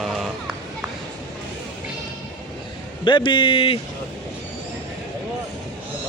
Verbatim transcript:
Uh, baby.